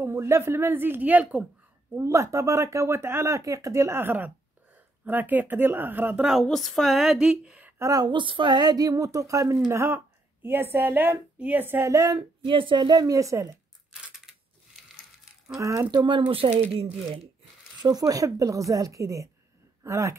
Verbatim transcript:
ولا في المنزل ديالكم، والله تبارك وتعالى كيقضي الاغراض، راه كيقضي الاغراض. راه وصفه هادي راه وصفه هادي متوقع منها. يا سلام يا سلام يا سلام يا سلام. ها انتم المشاهدين ديالي، شوفوا حب الغزال كي داير، راه